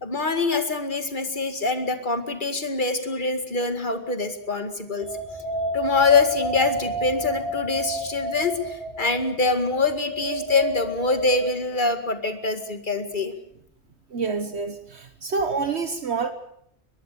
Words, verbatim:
Morning assemblies message and the competition where students learn how to responsibles. Tomorrow's India depends on the today's children, and the more we teach them, the more they will uh, protect us. You can say. Yes, yes. So only small